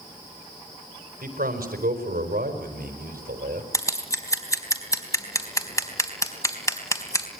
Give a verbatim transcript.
He promised to go for a ride with me, mused the lad.